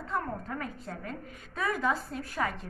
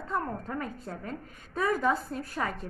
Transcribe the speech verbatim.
tam orta məktəbin dörd A sinif şagirdi.